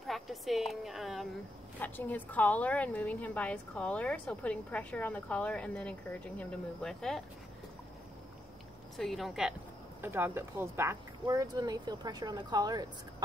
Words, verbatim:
Practicing um, catching his collar and moving him by his collar, so putting pressure on the collar and then encouraging him to move with it. So you don't get a dog that pulls backwards when they feel pressure on the collar. It's